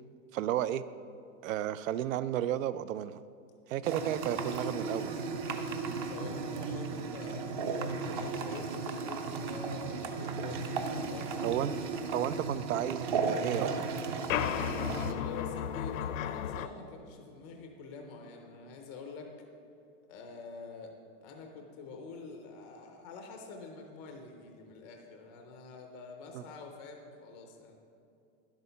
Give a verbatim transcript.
فاللي هو إيه آه خليني علم رياضة وأبقى ضامنها، هي كده كده كانت في دماغي من الأول يعني. هو انت هو انت كنت عايز تبقى ايه اصلا؟ ما كانش في دماغي كلية معينة. أنا عايز أقول لك آه أنا كنت بقول آه، على حسب المجموع اللي يجيلي من الآخر. أنا ب- بسعى وفاهم خلاص يعني.